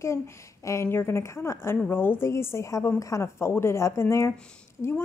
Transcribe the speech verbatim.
and you're going to kind of unroll these. They have them kind of folded up in there. You want